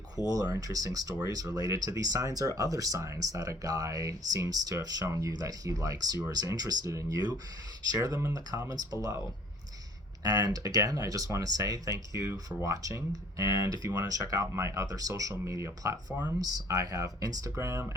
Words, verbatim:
cool or interesting stories related to these signs, or other signs that a guy seems to have shown you that he likes you or is interested in you, share them in the comments below. And again, I just want to say thank you for watching. And if you want to check out my other social media platforms, I have Instagram